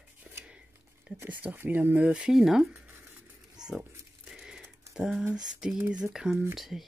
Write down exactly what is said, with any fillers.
Das ist doch wieder Murphy, ne? So. Das, diese Kante